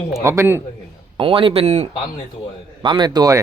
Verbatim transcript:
อ๋อเป็นอ๋อนี่เป็นปั๊มในตัวเลยปั๊มในตัวเลย